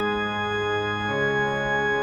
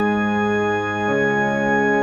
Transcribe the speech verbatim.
(no speech)